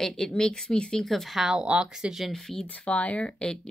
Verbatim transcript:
it, it makes me think of how oxygen feeds fire. It